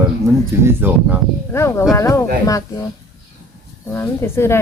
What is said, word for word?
มันสิมีโศกเนาะเราก็ว่าเรามักอยู่ว่ามันสิซื้อได้